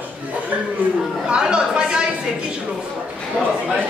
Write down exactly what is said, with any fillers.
Allora, fai esse, chi ce lo fa?